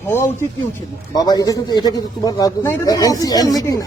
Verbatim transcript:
হওয়া উচিত কি উচিত বাবা? এটা কিন্তু এটা কিন্তু তোমার মিটিং না,